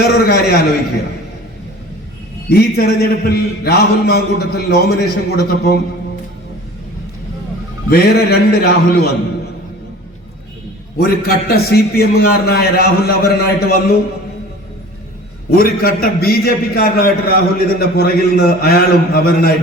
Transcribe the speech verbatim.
വേറൊരു കാര്യം ആലോചിക്കുക. ഈ തെരഞ്ഞെടുപ്പിൽ രാഹുൽ മാങ്കൂട്ടത്തിൽ നോമിനേഷൻ കൊടുത്തപ്പോൾ വേറെ രണ്ട് രാഹുൽ വന്നു. ഒരു കട്ട സി പി എമ്മുകാരനായ രാഹുൽ അവരനായിട്ട് വന്നു, ഒരു കട്ട ബി ജെ പിക്കാരനായിട്ട് രാഹുൽ ഇതിന്റെ പുറകിൽ നിന്ന് അയാളും അവരനായിട്ട്